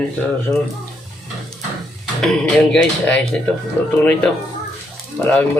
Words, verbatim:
Sunod. Ayan guys, ayos na ito. Luto na ito. Maraming